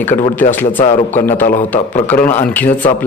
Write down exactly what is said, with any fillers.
निकटवर्ती असल्याचा आरोप करण्यात आला होता. प्रकरण आणखीनच